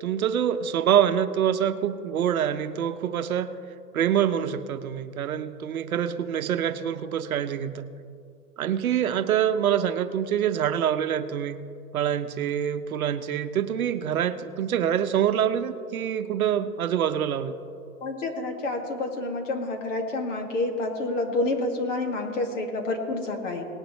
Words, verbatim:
तुमचा जो स्वभाव आहे ना, तो असा खूप गोड आहे आणि तो खूप असा प्रेमळ म्हणू शकता तुम्ही. कारण तुम्ही खरंच खूप निसर्गाची पण खूपच काळजी घेता. आणखी आता मला सांगा, तुमचे जे झाडं लावलेले आहेत तुम्ही, फळांचे, फुलांचे, ते तुम्ही घरात तुमच्या घराच्या समोर लावलेले आहेत, की कुठं आजूबाजूला लावलेत? माझ्या घराच्या आजूबाजूला, माझ्या मा घराच्या मागे, बाजूला, दोन्ही बाजूला आणि मागच्या साईडला भरपूर जागा आहे.